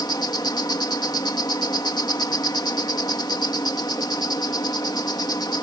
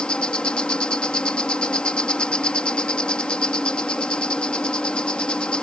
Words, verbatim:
(no speech)